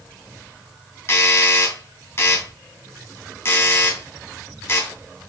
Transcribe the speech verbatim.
(no speech)